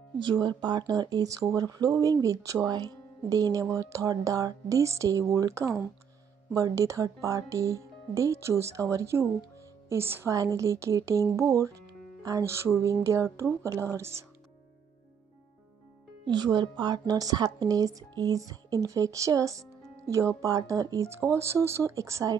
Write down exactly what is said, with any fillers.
Your partner is overflowing with joy. They never thought that this day would come, but the third party they choose over you is finally getting bored and showing their true colors. Your partner's happiness is infectious. Your partner is also so excited